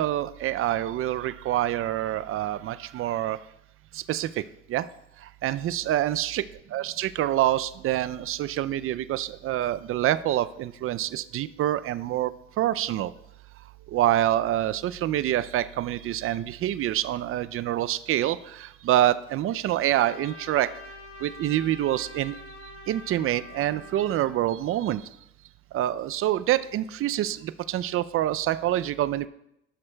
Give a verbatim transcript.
Well, A I will require uh, much more specific, yeah, and his uh, and strict uh, stricter laws than social media because uh, the level of influence is deeper and more personal. While uh, social media affect communities and behaviors on a general scale, but emotional A I interact with individuals in intimate and vulnerable moments. Uh, so that increases the potential for psychological manipulation